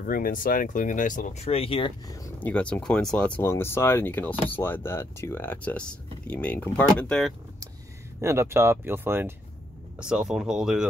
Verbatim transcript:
room inside, including a nice little tray here. You got some coin slots along the side, and you can also slide that to access the main compartment there. And up top, you'll find a cell phone holder.